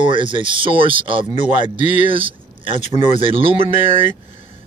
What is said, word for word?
Entrepreneur is a source of new ideas. Entrepreneur is a luminary.